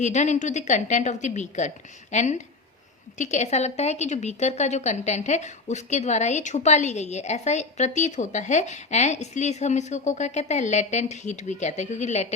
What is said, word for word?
Hidden into the content of the beaker and ठीक है, ऐसा लगता है कि जो बीकर का जो कंटेंट है उसके द्वारा ये छुपा ली गई है, ऐसा प्रतीत होता है। एंड इसलिए हम इसको क्या कहते हैं, लेटेंट हीट भी कहते हैं, क्योंकि लेटेंट